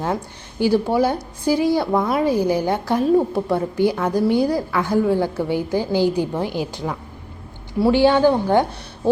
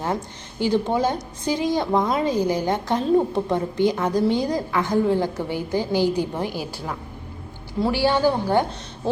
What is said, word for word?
இது போல் சிறிய வாழை இலையில் கல் உப்பு பருப்பி அது மீது அகல் விளக்கு வைத்து நெய் தீபம் ஏற்றலாம். முடியாதவங்க